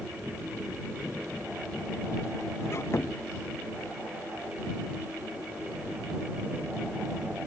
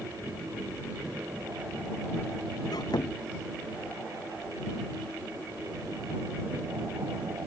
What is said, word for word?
(no speech)